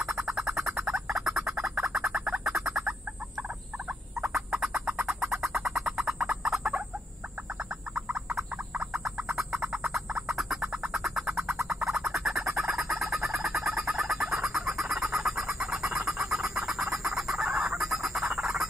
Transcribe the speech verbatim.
(no speech)